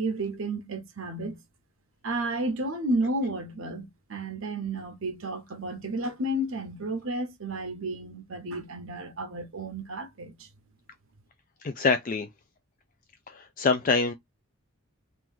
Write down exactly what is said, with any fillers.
rethink its habits. I don't know what will. And then uh, we talk about development and progress while being buried under our own garbage. Exactly. Sometimes